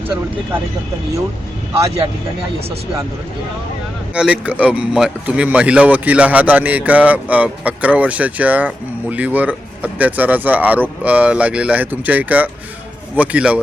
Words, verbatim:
चळवळीतले कार्यकर्त्यांनी येऊन आज या ठिकाणी हा यशस्वी आंदोलन केलं. एक तुम्ही महिला वकील आहात आणि एका अकरा वर्षाच्या मुलीवर अत्याचाराचा आरोप लागलेला आहे तुमच्या एका वकिलावर.